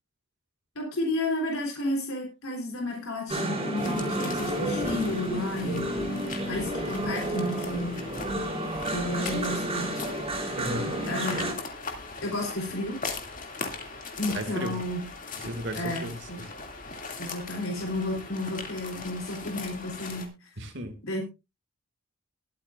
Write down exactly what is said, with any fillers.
Eu queria, na verdade, conhecer países da América Latina, como Chile, Uruguai, países que estão perto, não tem muitos. É, eu gosto do frio, É frio. então, Esses lugares são é, frios. exatamente, eu não vou, não vou ter nenhum sofrimento assim. de